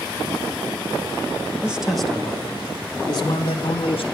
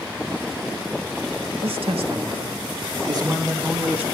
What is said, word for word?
This testimony is one that only is